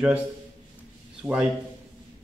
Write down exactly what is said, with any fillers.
Just swipe